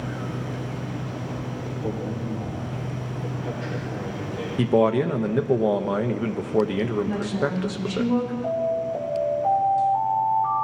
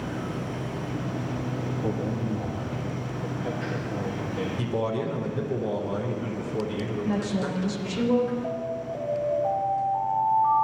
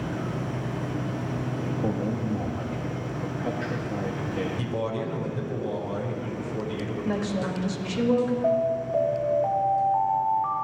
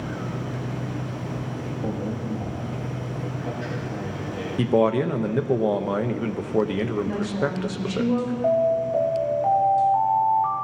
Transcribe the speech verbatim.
He bought in on the Nippewa mine even before the interim prospectus was out.